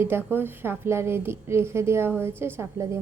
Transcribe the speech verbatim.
এই দেখো শাপলা রেডি রেখে দেওয়া হয়েছে, শাপলা দিয়ে